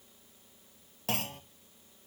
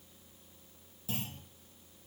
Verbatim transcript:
(no speech)